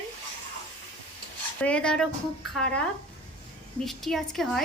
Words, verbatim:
ওয়েদারও খুব খারাপ, বৃষ্টি আজকে হয়।